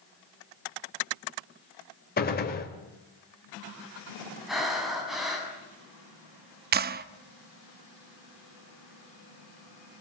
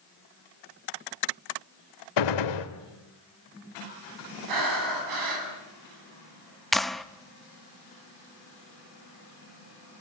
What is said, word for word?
(no speech)